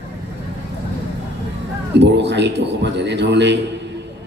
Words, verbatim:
বড়ো সাহিত্য সভাত এনেধৰণে